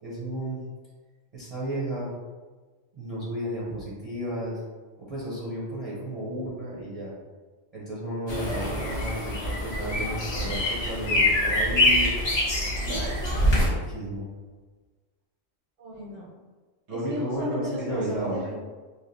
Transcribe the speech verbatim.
Eso, esa vieja no subía diapositivas, o pues o subió por ahí como una y ya. Entonces uno no lograba ver tanto, tanto cambio comparado con cuando estaba ahí. Nah, loquísimo. Uy, no. Lo Es que único bueno es justamente que los ella bailaba. pasajes de